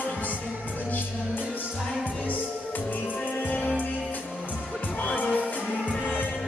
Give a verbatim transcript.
(no speech)